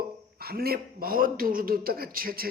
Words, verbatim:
हमने बहुत दूर दूर तक अच्छे अच्छे